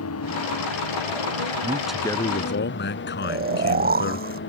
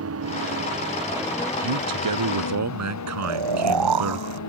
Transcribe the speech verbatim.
You together with all mankind came third.